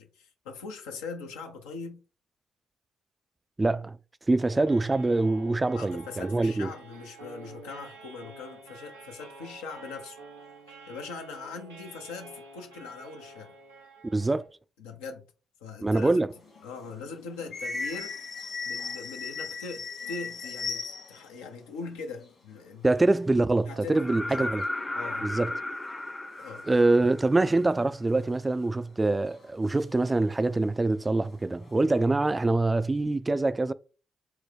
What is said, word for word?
ما فيهوش فساد وشعب طيب. لا، في فساد وشعب وشعب اه طيب، فساد يعني في هو الاثنين. الشعب، مش مش بتكلم على الحكومه، بتكلم فساد فساد في الشعب نفسه. يا باشا انا عندي فساد في الكشك اللي على اول الشارع. بالظبط. ده بجد، ما فانت انا بقول لازم، لك. اه لازم تبدا التغيير من من انك ت... ت... ت- يعني تح- يعني تقول كده ب... تعترف بالغلط، تعترف تعترف بالحاجه بالغلط. الغلط. اه بالظبط. اه أه طب ماشي، انت اعترفت دلوقتي مثلا وشفت، وشفت مثلا الحاجات اللي محتاجه تتصلح وكده، وقلت يا جماعه احنا في كذا كذا